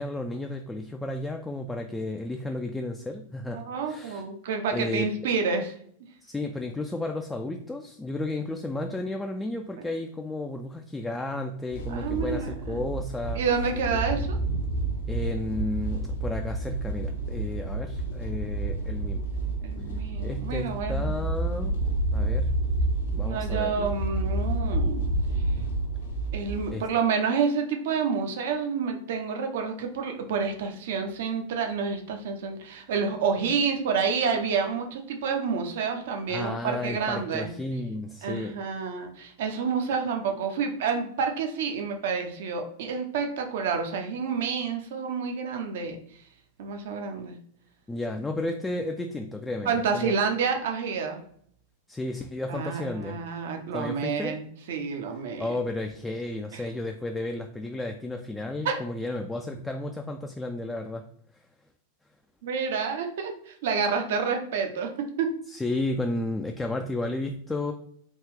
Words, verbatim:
a los niños del colegio para allá como para que elijan lo que quieren ser. Oh, que- para que te Eh, inspires. sí, pero incluso para los adultos, yo creo que incluso es más entretenido para los niños porque hay como burbujas gigantes y como que pueden hacer Ah, ¿y cosas. dónde queda eso? En, por acá cerca, mira, eh, a ver, eh, el mismo. Mi- Este Bueno, bueno. está, a ver, No, vamos a yo, verlo. mm, el- por Es- lo menos ese tipo de museos, me- tengo recuerdos que por, por Estación Central, no es Estación Central, en los O'Higgins, por ahí había muchos tipos de museos también, un ah, parque el Parque grande. O'Higgins, sí. Ajá, esos museos tampoco fui. Al parque sí, y me pareció espectacular, o sea, es inmenso, muy grande, demasiado grande. Ya, no, pero este es distinto, créeme, es como, Fantasilandia has ido. sí, sí, iba a Fantasylandia. Ah, lo ¿También amé, fuiste? sí, lo Oh, amé. pero es que, no sé, yo después de ver las películas de Destino Final, como que ya no me puedo acercar mucho a Fantasylandia, la verdad. Mira, le agarraste respeto. Sí, con, es que aparte igual he visto